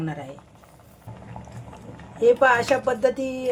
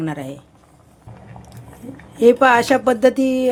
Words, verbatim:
आहे. हे पहा, अशा पद्धती